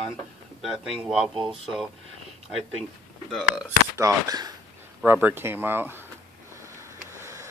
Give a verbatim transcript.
That thing wobbles, so I think the stock rubber came out.